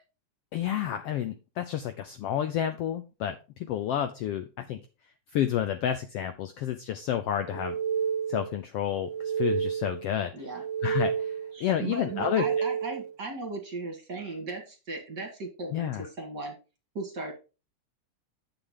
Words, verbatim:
Yeah, I mean, that's just like a small example, but people love to I think food's one of the best examples 'cause it's just so hard to have self-control 'cause food is just so good. Yeah. But, you know, But even but other I I things I I know what you're saying. That's the that's equivalent to Yeah. someone who start